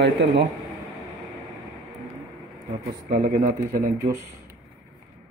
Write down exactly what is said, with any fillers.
Lighter, no? Tapos lalagyan natin siya ng juice.